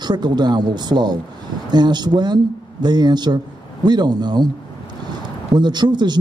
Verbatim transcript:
trickle down will flow. Asked when, they answer, we don't know. When the truth is